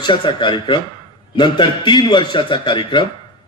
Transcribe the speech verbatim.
वर्षाचा कार्यक्रम, नंतर तीन वर्षाचा कार्यक्रम,